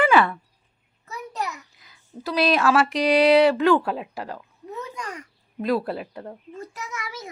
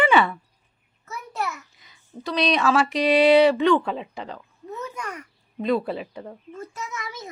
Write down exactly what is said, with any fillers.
না কোনটা তুমি আমাকে ব্লু কালারটা দাও ব্লু কালারটা দাও